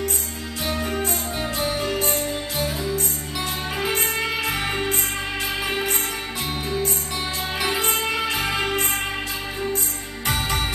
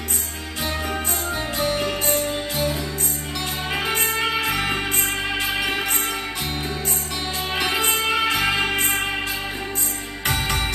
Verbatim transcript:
(no speech)